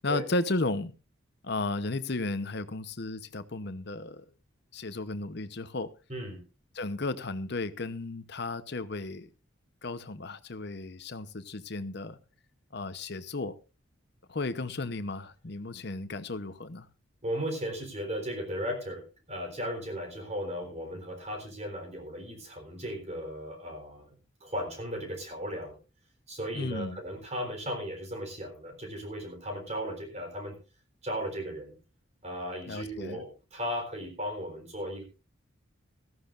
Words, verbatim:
那对。在这种，呃，人力资源还有公司其他部门的协作跟努力之后，嗯。整个团队跟他这位高层吧，这位上司之间的，呃，协作会更顺利吗？你目前感受如何呢？我目前是觉得这个 director，呃，加入进来之后呢，我们和他之间呢，有了一层这个，呃，缓冲的这个桥梁。所以呢，可嗯。能他们上面也是这么想的，这就是为什么他们招了这个呃，他们招了这个人。啊，以至于了解。我他可以帮我们做一